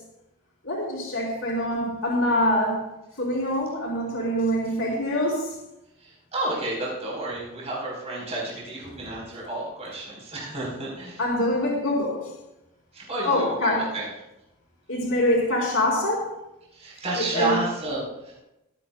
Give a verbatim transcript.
Let me just check if I know I'm, I'm not fooling you. I'm not telling you any fake news. I'm doing with Google. Oh, ca- it's made with cachaça. It, and Cachaça.